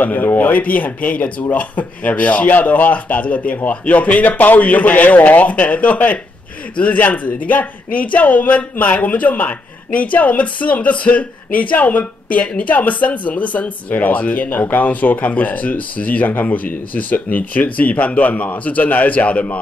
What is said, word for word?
有, 有一批很便宜的猪肉，要不要？需要的话打这个电话。有便宜的鲍鱼又不给我，对，就是这样子。你看，你叫我们买我们就买，你叫我们吃我们就吃，你叫我们贬，你叫我们升值我们就升值。所以老师，我刚刚说看不是，实际上看不起，是你自己判断嘛？是真的还是假的嘛？